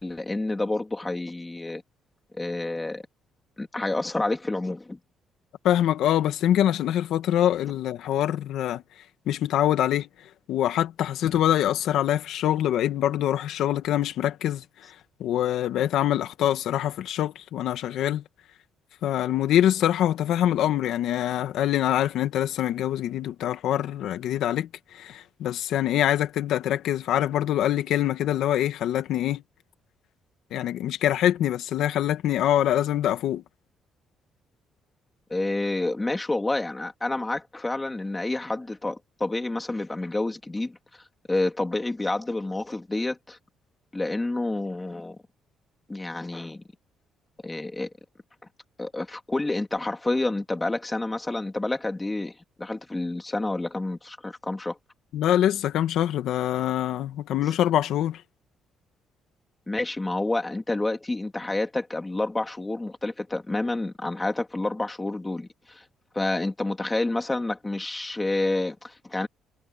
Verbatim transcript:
لان ده برضه هي آه، هيأثر عليك في العموم. فاهمك اه، بس يمكن عشان اخر فترة الحوار آه، مش متعود عليه، وحتى حسيته بدأ يأثر عليا في الشغل. بقيت برضو اروح الشغل كده مش مركز، وبقيت اعمل اخطاء الصراحة في الشغل وانا شغال. فالمدير الصراحة هو تفهم الامر يعني، آه، قال لي انا عارف ان انت لسه متجوز جديد وبتاع الحوار جديد عليك، بس يعني ايه عايزك تبدأ تركز. فعارف برضو اللي قال لي كلمة كده اللي هو ايه خلتني ايه، يعني مش جرحتني بس اللي هي خلتني اه لا لازم ابدأ افوق. آه، ماشي والله، يعني انا معاك فعلا ان اي حد ط- طبيعي مثلا بيبقى متجوز جديد، آه، طبيعي بيعدي بالمواقف ديت، لانه يعني آه، آه، في كل، انت حرفيا انت بقالك سنة مثلا، انت بقالك قد ايه دخلت في السنة ولا كام كام شهر؟ لا لسه كام شهر ده، ما كملوش اربع شهور. ماشي، ما هو انت دلوقتي انت حياتك قبل الاربع شهور مختلفة تماما عن حياتك في الاربع شهور دول. فانت متخيل مثلا انك مش آه، يعني